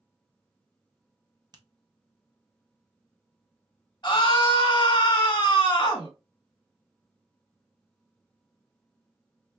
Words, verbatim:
Oh!